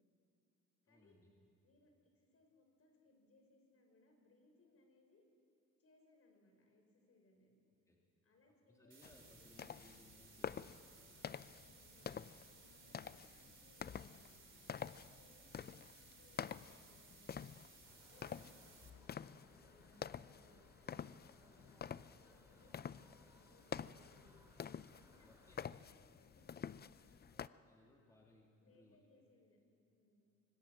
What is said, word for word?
కానీ హ్మ్. నేను ఎక్సర్‌సైజ్ మొత్తం స్కిప్ జేసేసినా గూడా బ్రీతింగ్ అనేది చేసేదనమాట. ఆ ఎక్సర్‌సైజ్ అనేది. ఓకే. అలా తప్పనిసరిగా చేసి అసలు మీరు వీటిని చేసేవాళ్ళు. హ్మ్. అలాంటి ఆహ్, చేసి నాకు ఆహ్, ఏమంటారు నాకు బట్టి కొంచెం అది గూడా బాగా ఇంప్రూవ్ మెయింటైన్ చేసేదాన్ని. హ్మ్.